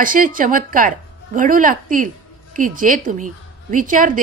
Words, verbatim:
असे चमत्कार घडू लागतील की जे तुम्ही विचार